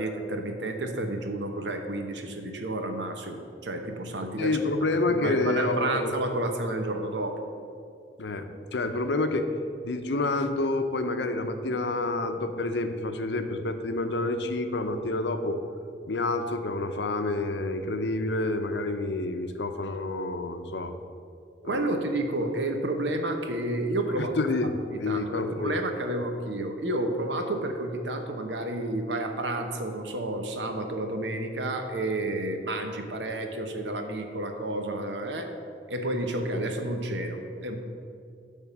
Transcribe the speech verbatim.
intermittente sta digiuno cos'è, quindici sedici ore al massimo, cioè tipo salti da il problema è che ma nel pranzo la colazione del giorno dopo. Eh, cioè il problema è che digiunando poi magari la mattina dopo, per esempio, faccio l'esempio, smetto di mangiare alle cinque, la mattina dopo mi alzo che ho una fame incredibile, magari mi, mi scofano, non so. Quello ti dico è il problema che io ho provato di, ogni tanto, è il problema che avevo anch'io. Io ho provato perché ogni tanto magari vai a pranzo, non so, il sabato, la domenica e mangi parecchio, sei dall'amico, la cosa, eh, e poi dici ok, adesso non ceno. E